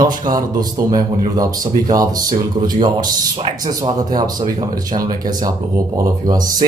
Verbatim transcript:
नमस्कार दोस्तों, मैं हूं अनिरुद्ध, आप सभी का सिविल गुरुजी और स्वैग से स्वागत है आप सभी का मेरे चैनल में। कैसे आप लोग? Hope all of you are safe.